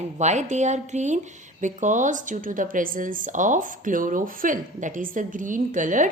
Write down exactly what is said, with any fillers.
And why they are green? Because due to the presence of chlorophyll, that is the green colored